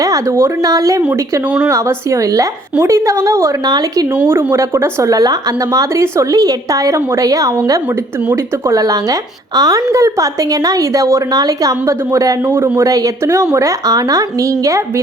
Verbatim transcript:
அது ஒரு நாள்லே முடிக்கணும்னு அவசியம் இல்லை. முடிந்தவங்க ஒரு நாளைக்கு நூறு முறை கூட சொல்லலாம். அந்த மாதிரி சொல்லி எட்டாயிரம் முறையை அவங்க முடித்து முடித்து கொள்ளலாங்க. ஆண்கள் பார்த்தீங்கன்னா இதை ஒரு நாளைக்கு ஐம்பது முறை நூறு முறை எத்தனையோ முறை. ஆனால் நீங்கள்